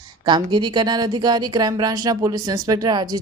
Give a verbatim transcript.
કામગીરી કરનાર અધિકારી ક્રાઇમ બ્રાન્ચના પોલીસ ઇન્સ્પેક્ટર આરજી